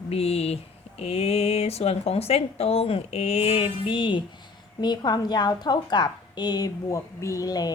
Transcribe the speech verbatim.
B A ส่วนของเส้นตรง A B มีความยาวเท่ากับ A บวก B แล้ว